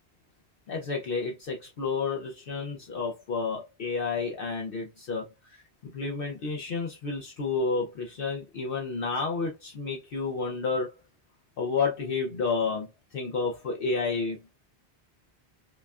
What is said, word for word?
Exactly, its explorations of uh, A I and its uh, implementations will to present even now. It's make you wonder uh, what he'd uh, think of A I